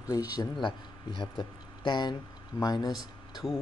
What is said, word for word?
equation là we have the ten minus two